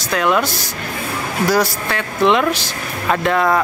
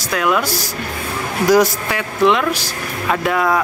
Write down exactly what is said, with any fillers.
Steelers, The Steelers, ada